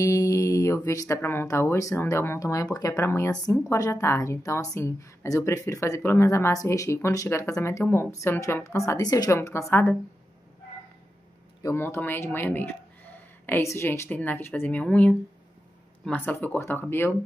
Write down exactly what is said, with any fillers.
E eu vejo se dá pra montar hoje, se não der eu monto amanhã, porque é pra amanhã cinco horas da tarde. Então, assim, mas eu prefiro fazer pelo menos a massa e o recheio. Quando eu chegar no casamento eu monto, se eu não estiver muito cansada. E se eu estiver muito cansada, eu monto amanhã de manhã mesmo. É isso, gente. Terminar aqui de fazer minha unha. O Marcelo foi cortar o cabelo.